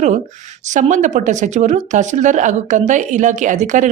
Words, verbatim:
ಸಂಬಂಧಪಟ್ಟ ಸಚಿವರು, ತಹಸೀಲ್ದಾರ್ ಹಾಗೂ ಕಂದಾಯ ಇಲಾಖೆ ಅಧಿಕಾರಿಗಳು